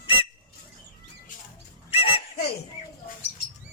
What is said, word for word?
Hey!